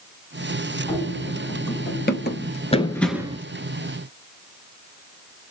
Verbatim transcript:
(no speech)